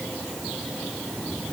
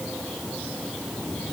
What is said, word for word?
(no speech)